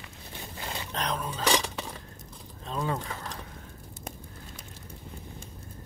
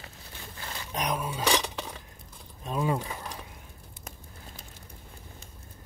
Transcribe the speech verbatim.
out on the out on the river.